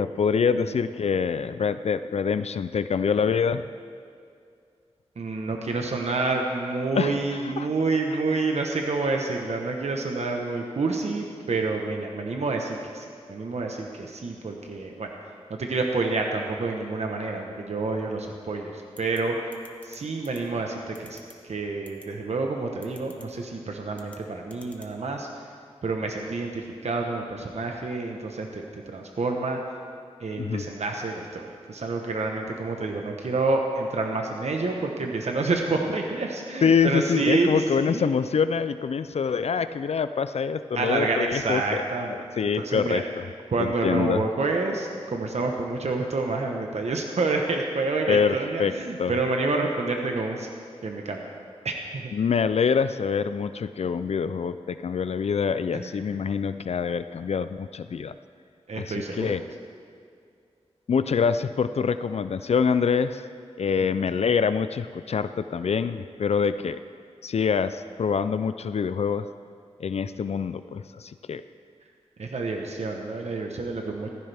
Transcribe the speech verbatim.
¿Podrías decir que Red Dead Redemption te cambió la vida? No quiero sonar muy, muy, muy, no sé cómo decirlo, no quiero sonar muy cursi, pero me, me animo a decir que sí, me animo a decir que sí, porque, bueno, no te quiero spoilear tampoco de ninguna manera, porque yo odio los spoilers, pero sí me animo a decirte que sí, que desde luego, como te digo, no sé si personalmente para mí nada más, pero me sentí identificado con el personaje, entonces te, te transforma el uh-huh. desenlace de la historia. Es algo que realmente, como te digo, no quiero entrar más en ello porque empiezan los spoilers. Sí, pero sí, sí, es como que uno se emociona y comienzo de, ah, que mira, pasa esto. Alargar, exacto. Sí, entonces, correcto. Cuando Entiendo. lo juegues, conversamos con mucho gusto más en detalle sobre el juego y Perfecto. Pero me animo a responderte con que me cambia. Me alegra saber mucho que un videojuego te cambió la vida y así me imagino que ha de haber cambiado muchas vidas. Estoy así seguro. Que, muchas gracias por tu recomendación, Andrés. Eh, me alegra mucho escucharte también. Espero de que sigas probando muchos videojuegos en este mundo, pues. Así que es la diversión, ¿no? Es la diversión de lo que